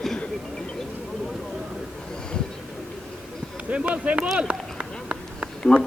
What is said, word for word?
Sembol, sembol.